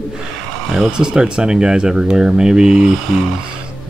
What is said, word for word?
Alright, let's just start sending guys everywhere. Maybe he's